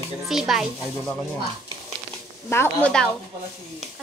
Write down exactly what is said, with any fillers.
Sibay. Idol ako niya. Baho mo daw.